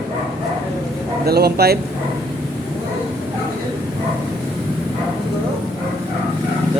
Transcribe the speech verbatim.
Dalawang five.